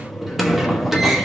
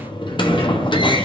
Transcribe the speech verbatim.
(no speech)